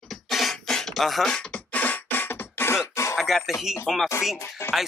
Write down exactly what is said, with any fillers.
Uh-huh. Look, I got the heat on my feet. Ice